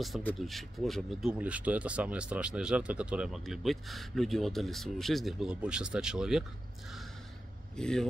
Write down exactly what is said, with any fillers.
В двадцать году, чуть позже, мы думали, что это самые страшные жертвы, которые могли быть. Люди отдали свою жизнь, их было больше ста человек. И